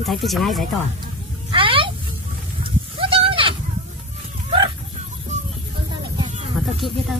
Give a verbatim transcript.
thấy tôi chừng ai giải tỏa ấy tôi tôi này mà tao kịp với tao